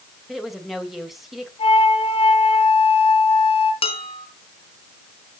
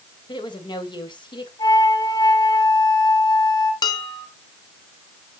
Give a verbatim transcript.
But it was of no use. He